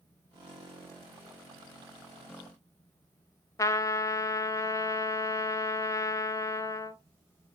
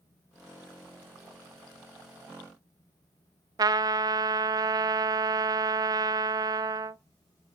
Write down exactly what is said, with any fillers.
(no speech)